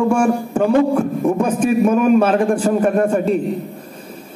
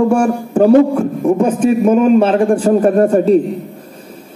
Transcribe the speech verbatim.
प्रमुख उपस्थित म्हणून मार्गदर्शन करण्यासाठी